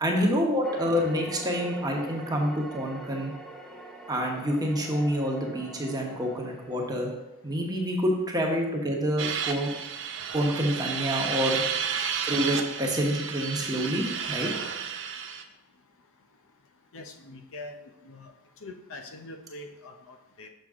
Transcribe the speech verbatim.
And you know what? Uh, next time I can come to Konkan and you can show me all the beaches and coconut water. Maybe we could travel together, Kon- Konkan Kanya, or through the passenger train slowly, right? Yes, we can. Uh, actually, passenger train are not there.